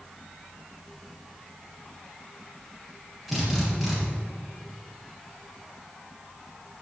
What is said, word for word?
(no speech)